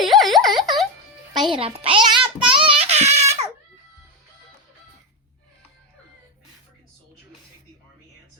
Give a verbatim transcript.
Pera, pera, pera.